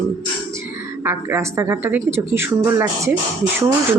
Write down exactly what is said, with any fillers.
রাস্তাঘাটটা দেখেছো কি সুন্দর লাগছে, ভীষণ